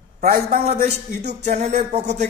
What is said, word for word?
price Bangladesh YouTube চ্যানেলের পক্ষ থেকে